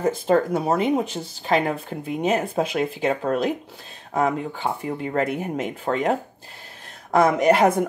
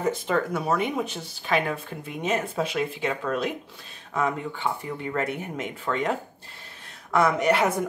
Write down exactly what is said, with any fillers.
it start in the morning, which is kind of convenient, especially if you get up early. Um, your coffee will be ready and made for you. Um, it has an